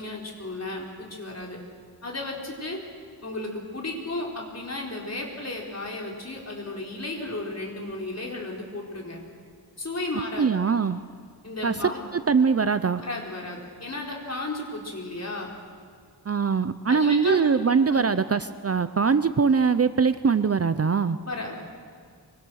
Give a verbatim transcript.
வச்சுக்கோங்களேன், பூச்சி வராது. அதை வச்சுட்டு உங்களுக்கு பிடிக்கும் அப்படின்னா இந்த வேப்பிலையை காய வச்சு அதனோட இலைகள் ஒரு ரெண்டு மூணு இலைகள் வந்து போட்டுருங்க. சுவை மாறாது. அப்படியா? இந்த பா கசப்பு தன்மை வராதா? வராது வராது. ஏன்னா அதை காஞ்சு போச்சு இல்லையா? ஆ, ஆனா அது வந்து வேணா வண்டு வராதா? கஸ் கா காஞ்சு போன வேப்பிலைக்கு வண்டு வராதா? வராது.